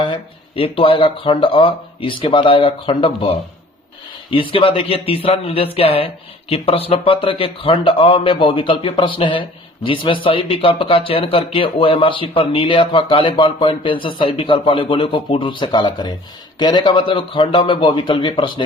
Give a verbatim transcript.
है। एक तो आएगा खंड अ, इसके बाद आएगा खंड ब। इसके बाद देखिए तीसरा निर्देश क्या है कि प्रश्न पत्र के खंड अ में बहुविकल्पीय प्रश्न है, जिसमें सही विकल्प का चयन करके ओएमआर शीट पर नीले अथवा काले बॉल पॉइंट पेन से सही विकल्प वाले गोले को पूर्ण रूप से काला करें। कहने का मतलब खंड अ में बहुविकल्पीय प्रश्न